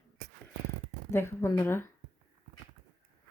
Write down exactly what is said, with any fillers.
দেখো বন্ধুরা,